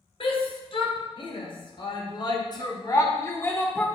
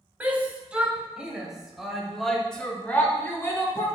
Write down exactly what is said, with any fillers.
Mister Penis, I'd like to wrap you in a